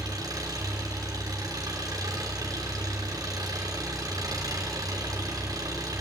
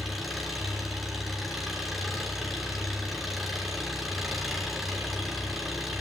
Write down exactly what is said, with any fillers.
(no speech)